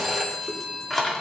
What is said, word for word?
(no speech)